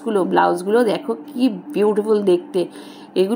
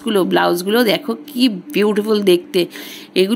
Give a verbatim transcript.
গুলো ব্লাউজগুলো দেখো কি বিউটিফুল দেখতে। এগুলো